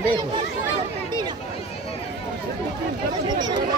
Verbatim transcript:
देखो